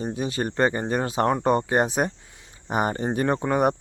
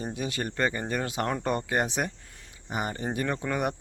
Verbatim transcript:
engine শিল্পেক, ইঞ্জিনের সাউন্ডটা ওকে আছে আর ইঞ্জিনও কোনো